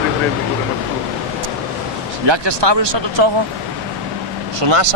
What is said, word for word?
Як я ставлюся до цього? Що наша